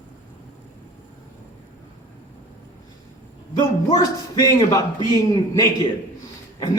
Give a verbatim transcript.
The worst thing about being naked, and